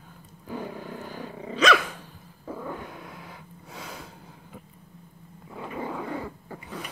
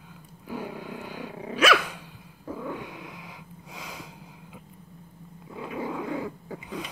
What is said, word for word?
(no speech)